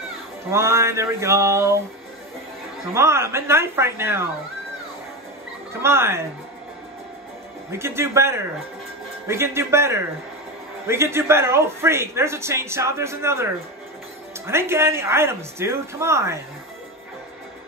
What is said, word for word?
Come on, there we go. Come on, I'm at knife right now. Come on. We can do better. We can do better. We can do better. Oh, freak. There's a chain shot. There's another. I didn't get any items, dude. Come on.